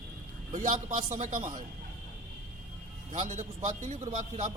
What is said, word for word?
भैया आपके पास समय कम है, ध्यान दे दे, कुछ बात के लिए, फिर बात फिर आप